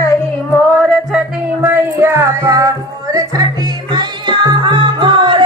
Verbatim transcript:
मोर छठी मैया पा मोर छठी मैया।